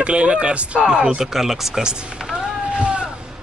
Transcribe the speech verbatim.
Kleine kast, de grote Kallax kast.